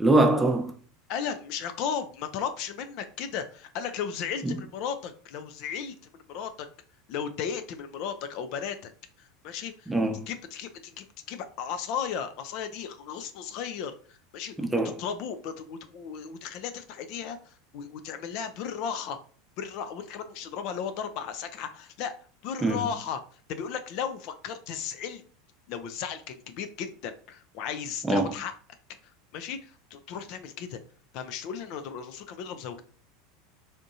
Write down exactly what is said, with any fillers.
اللي هو عقاب. قالك مش عقاب، ما طلبش منك كده، قالك لو زعلت من مراتك، لو زعلت من مراتك، لو اتضايقت من مراتك او بناتك، ماشي، اه. تجيب تجيب تجيب تجيب عصايه، عصايه دي غصن صغير، ماشي، اه. وتضربوه وتخليها تفتح ايديها وتعمل لها بالراحه، بالراحه، وانت كمان مش تضربها اللي هو ضربه ساكعه، لا بالراحه. ده بيقول لك لو فكرت زعلت، لو الزعل كان كبير جدا وعايز تاخد اه. حقك، ماشي، تروح تعمل كده. فمش تقول لي ان الرسول كان بيضرب زوجته.